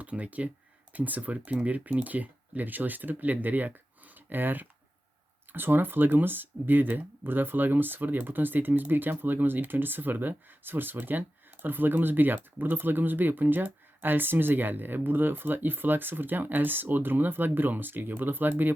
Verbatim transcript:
Kutusundaki pin sıfır, pin bir, pin iki'leri çalıştırıp ledleri yak. Eğer sonra flagımız bir'di. Burada flagımız sıfır diye. Buton state'imiz bir iken flagımız ilk önce sıfır'dı. sıfır sıfır iken sonra flagımızı bir yaptık. Burada flagımızı bir yapınca else'imize geldi. Burada flag, if flag sıfır iken else o durumunda flag bir olması gerekiyor. Burada flag bir